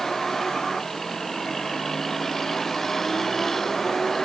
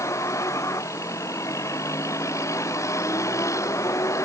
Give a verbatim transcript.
(no speech)